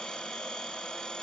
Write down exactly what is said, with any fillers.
(no speech)